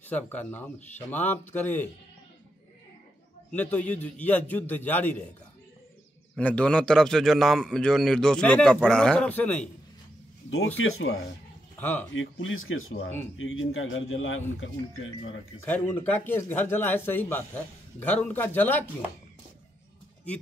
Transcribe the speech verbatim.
सबका नाम समाप्त करे, नहीं तो युद्ध यह युद्ध जारी रहेगा। मैंने दोनों तरफ से जो नाम जो निर्दोष लोग का पड़ा है, तरफ से नहीं, दो केस हुआ है। हाँ, एक पुलिस केस हुआ है, एक जिनका घर जला है उनका उनके द्वारा केस। खैर उनका केस घर जला है, सही बात है, घर उनका जला क्यों?